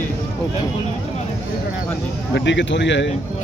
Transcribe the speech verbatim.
Okay. ਗੱਡੀ ਕਿੱਥੋਂ ਦੀ ਹੈ ਇਹ?